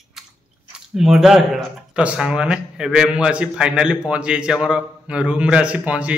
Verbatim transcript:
मजा खेल तो सांग मैंने एबे मु आसी फाइनली पहुंच जाइए आमर रूम रे आसी पहुंची